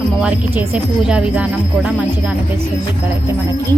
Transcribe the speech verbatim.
అమ్మవారికి చేసే పూజా విధానం కూడా మంచిగా అనిపిస్తుంది ఇక్కడైతే మనకి.